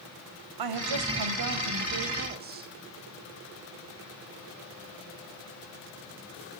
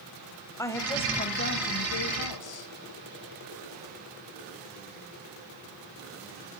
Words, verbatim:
I have just come down from the great house.